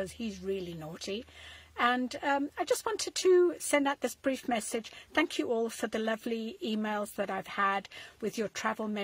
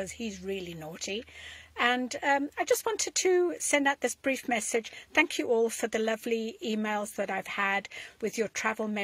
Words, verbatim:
He's really naughty. And um, I just wanted to send out this brief message. Thank you all for the lovely emails that I've had with your travel